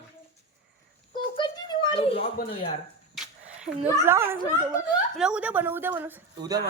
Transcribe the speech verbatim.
कोकणची दिवाळी ब्लॉग बनव यार. ब्लॉग बनव, ब्लॉग उद्या बनव, उद्या बनव, उद्या बनव.